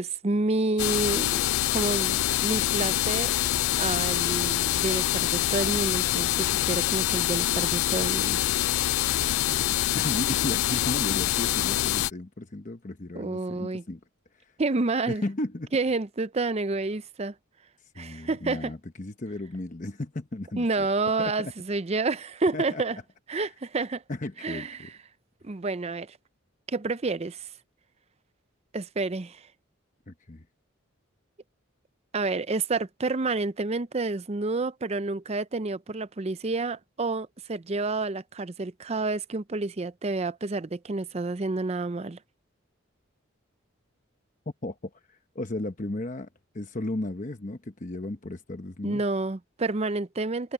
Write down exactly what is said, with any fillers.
Es mi, como mi placer al bienestar de todo el mundo, entonces si quiero como que el bienestar de todo el mundo. Y aquí la mayoría prefiere el setenta y uno por ciento, prefiero a los Uy, treinta y cinco. qué mal, qué gente tan egoísta. Sí, nada, te quisiste ver humilde. No, no es cierto. No, así soy yo. Ok, ok. Bueno, a ver, ¿qué prefieres? Espere. Ok. A ver, estar permanentemente desnudo pero nunca detenido por la policía o ser llevado a la cárcel cada vez que un policía te vea a pesar de que no estás haciendo nada malo. O sea, la primera es solo una vez, ¿no? Que te llevan por estar desnudo. No, permanentemente